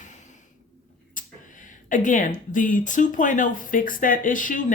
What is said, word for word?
Again, the two point oh fixed that issue.